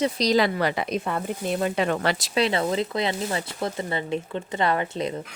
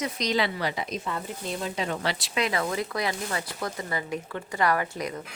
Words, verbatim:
First feel అనమాట. ఈ ఫ్యాబ్రిక్ని ఏమంటారో మర్చిపోయినా, ఊరికోయి అన్నీ మర్చిపోతున్నాండి, గుర్తు రావట్లేదు.